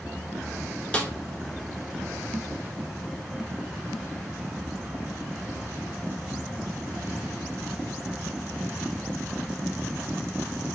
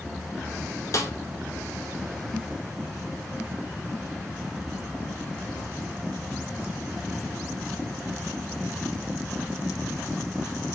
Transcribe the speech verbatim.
(no speech)